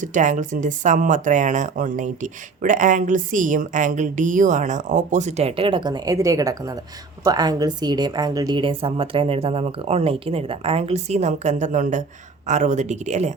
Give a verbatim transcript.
Opposite ആംഗിൾസിൻ്റെ some എത്രയാണ് one eighty. ഇവിടെ angle സിയും ആംഗിൾ ഡിയും ആണ് ഓപ്പോസിറ്റ് ആയിട്ട് കിടക്കുന്നത്, എതിരെ കിടക്കുന്നത്. അപ്പോൾ ആംഗിൾ സിയുടെയും ആംഗിൾ ഡിയുടെയും സം എത്രയെന്ന് എഴുതാം, നമുക്ക് വൺ എയ്റ്റി എന്ന് എഴുതാം. ആംഗിൾ സി നമുക്ക് എന്തെന്നുണ്ട്, അറുപത് ഡിഗ്രി അല്ലേ.